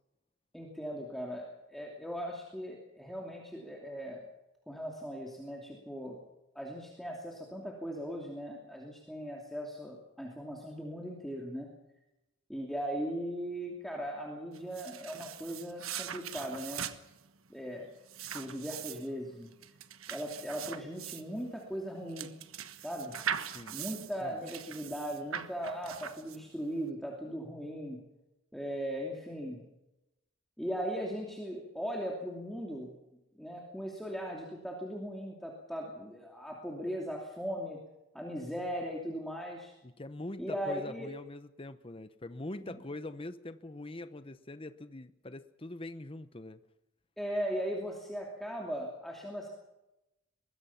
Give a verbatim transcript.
Entendo, cara. É, eu acho que realmente, é, é, com relação a isso, né? Tipo, a gente tem acesso a tanta coisa hoje, né? A gente tem acesso a informações do mundo inteiro, né? E aí, cara, a mídia é uma coisa complicada, né? É, por diversas vezes. Ela, ela transmite muita coisa ruim, sabe? Muita negatividade, muita... Ah, tá tudo destruído, tá tudo ruim, é, enfim. E aí a gente olha para o mundo, né, com esse olhar de que tá tudo ruim, tá, tá a pobreza, a fome, a miséria e tudo mais. E que é muita e coisa aí... ruim ao mesmo tempo, né? Tipo, é muita coisa ao mesmo tempo ruim acontecendo e, é tudo, e parece que tudo vem junto, né? É, e aí você acaba achando